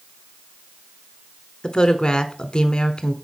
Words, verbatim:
The photograph of the American